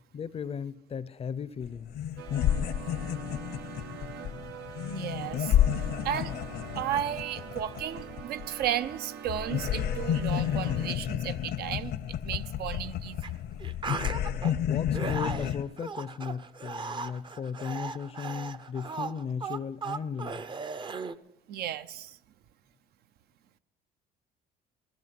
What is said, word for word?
They prevent that heavy feeling. Yes. And I walking with friends turns into long conversations every time. It makes bonding easy. Walks create the perfect atmosphere, like for conversation, they feel natural and relaxed. Yes.